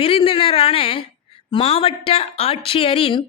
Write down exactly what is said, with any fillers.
விருந்தினரான மாவட்ட ஆட்சியரின்